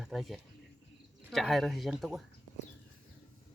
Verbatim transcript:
đây chị chạy hai rồi dân tốt quá